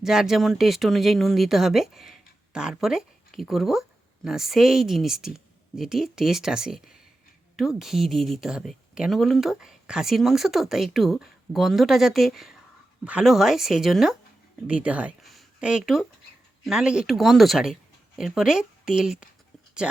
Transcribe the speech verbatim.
যার যেমন টেস্ট অনুযায়ী নুন দিতে হবে। তারপরে কি করব না, সেই জিনিসটি যেটি টেস্ট আসে একটু ঘি দিয়ে দিতে হবে। কেন বলুন তো, খাসির মাংস তো, তাই একটু গন্ধটা যাতে ভালো হয় সেই জন্য দিতে হয়, তাই একটু নাহলে একটু গন্ধ ছাড়ে। এরপরে তেল